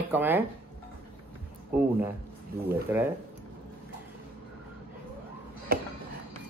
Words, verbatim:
com'è? Una, due, tre.